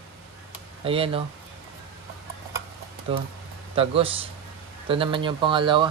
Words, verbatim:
Ayan o. Ito, tagos. Ito naman yung pangalawa.